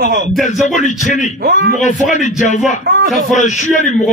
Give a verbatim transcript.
da zago ni cheni mo foga ni java ka fara shuya ni mo